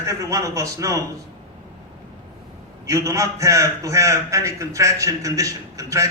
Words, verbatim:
Every one of us knows you do not have to have any contraction condition. Contraction